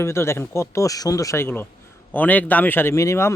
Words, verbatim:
ভিতরে দেখেন কত সুন্দর শাড়িগুলো, অনেক দামি শাড়ি, মিনিমাম